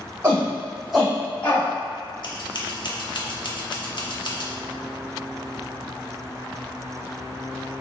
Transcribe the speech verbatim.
(no speech)